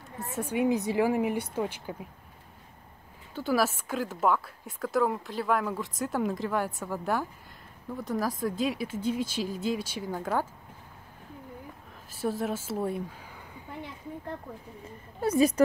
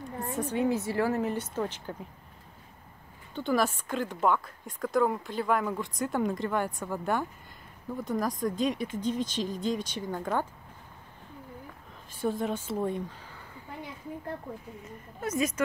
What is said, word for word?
Да, со своими зелеными листочками. Тут у нас скрыт бак, из которого мы поливаем огурцы, там нагревается вода. Ну вот у нас это девичий или девичий виноград. Угу. Все заросло им. Понятно, какой-то виноград. Ну, здесь тоже